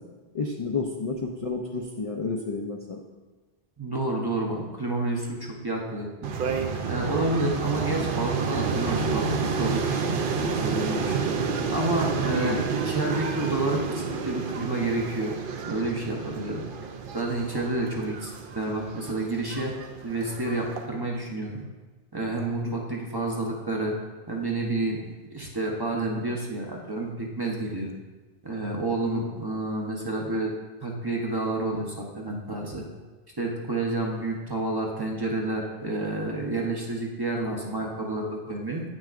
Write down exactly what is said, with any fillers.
Eşinle dostunla çok güzel oturursun yani, öyle söyleyeyim ben sana. Doğru doğru bak. Klima mevzusu çok iyi haklı. Yani olabilir ama geç fazla ama e, içerideki odalara kesinlikle bir klima gerekiyor. Öyle bir şey yapabilirim. Zaten içeride de çok eksiklikler var. Mesela girişe vestiyer yaptırmayı düşünüyorum. E, hem mutfaktaki fazlalıkları hem de ne bileyim işte bazen biliyorsun ya diyorum pekmez geliyor. E, oğlum e, mesela böyle takviye gıdaları oluyor supplement tarzı. İşte koyacağım büyük tavalar, tencereler, e, yerleştirecek bir yer lazım ayakkabıları da koymayı.